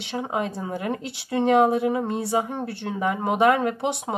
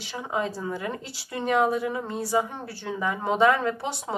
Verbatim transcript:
aydınların iç dünyalarını mizahın gücünden modern ve postmodern